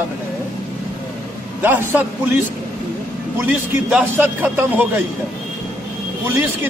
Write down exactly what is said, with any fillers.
दहशत police police की दहशत खत्म हो गई है। पुलिस की